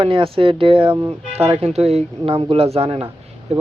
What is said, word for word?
আছে তারা কিন্তু এই নামগুলা জানে না।